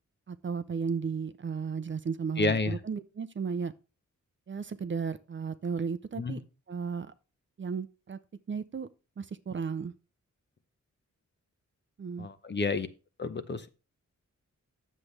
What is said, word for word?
Atau apa yang di eee, jelasin sama Iya guru iya. kan biasanya cuma ya ya sekedar, eee, teori itu tapi, Mhm. eee, yang praktiknya itu masih kurang. Mmm. Oh, iya iya, betul betul sih.